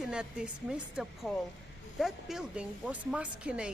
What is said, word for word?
Looking at this, Mister Paul, that building was Muscanae